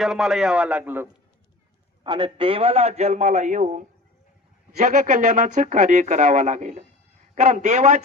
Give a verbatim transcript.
जन्माला यावं लागलं आणि देवाला जन्माला येऊन जग कल्याणाचं कार्य करावं लागेल. कारण देवाच्या